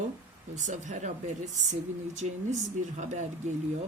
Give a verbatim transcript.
Bu sefer haberi sevineceğiniz bir haber geliyor.